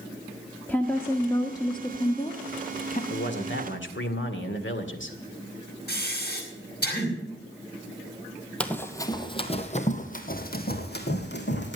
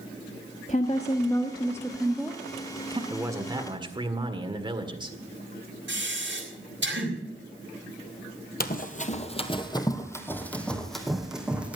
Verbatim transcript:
Can't I say no to Mister Penville? There wasn't that much free money in the villages.